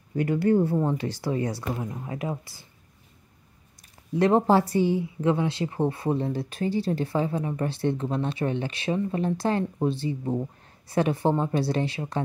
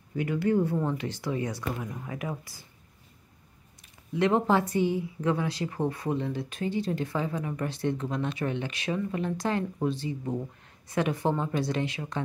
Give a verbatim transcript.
Will Obi even want to install you as governor? I doubt. Labour Party governorship hopeful in the twenty twenty-five Anambra State gubernatorial election, Valentine Ozigbo, said the former presidential candidate